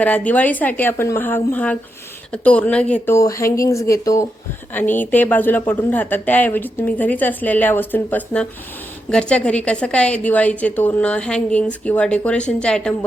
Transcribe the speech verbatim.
तर दिवाळीसाठी आपण महाग महाग तोरणं घेतो, हँगिंग्स घेतो आणि ते बाजूला पडून राहतात. त्याऐवजी तुम्ही घरीच असलेल्या वस्तूंपासून घरच्या घरी कसं काय दिवाळीचे तोरणं, हँगिंग्स किंवा डेकोरेशनचे आयटम